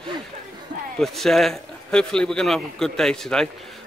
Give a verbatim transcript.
But uh, hopefully we're going to have a good day today.